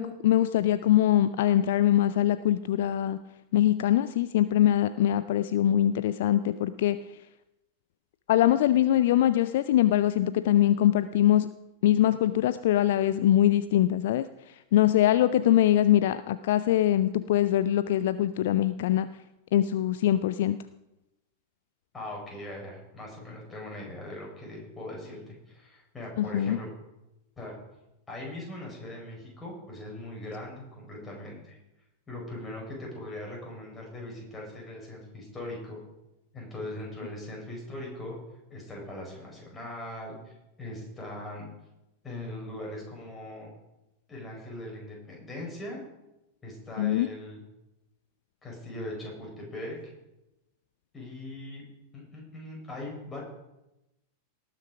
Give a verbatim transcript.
me gustaría como adentrarme más a la cultura mexicana, sí, siempre me ha, me ha parecido muy interesante porque hablamos el mismo idioma, yo sé, sin embargo, siento que también compartimos mismas culturas, pero a la vez muy distintas, ¿sabes? No sé, algo que tú me digas, mira, acá se, tú puedes ver lo que es la cultura mexicana en su cien por ciento. Ah, ok, ya, ya, más o menos tengo una idea de lo que puedo decirte. Mira, por Ajá, ejemplo, ahí mismo en la Ciudad de México, pues es muy grande completamente. Lo primero que te podría recomendar de visitar sería el centro histórico. Entonces, dentro del centro histórico está el Palacio Nacional, están eh, los lugares como el Ángel de la Independencia, está ujú, el Castillo de Chapultepec y mm, mm, mm, hay